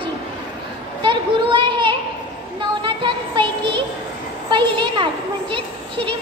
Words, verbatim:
तर गुरु आहे नवनाथांपैकी पहिले नाथ म्हणजे श्री